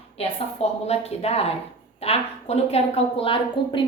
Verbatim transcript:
essa fórmula aqui da área, tá? Quando eu quero calcular o comprimento